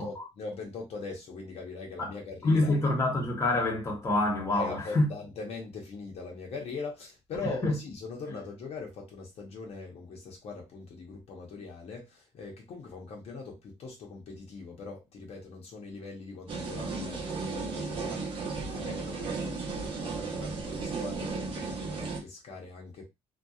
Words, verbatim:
Ne ho ventotto adesso, quindi capirai che la mia carriera... Quindi sei tornato a giocare a ventotto anni, wow! È abbondantemente finita la mia carriera, però sì, sono tornato a giocare, ho fatto una stagione con questa squadra appunto di gruppo amatoriale, eh, che comunque fa un campionato piuttosto competitivo, però ti ripeto, non sono i livelli di quando giocavo pescare anche